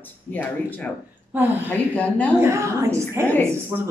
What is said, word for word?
Yeah, reach out. Oh, are you done now? Yeah, I just, hey, it's one of